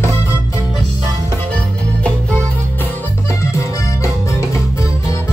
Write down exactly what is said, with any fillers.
(no speech)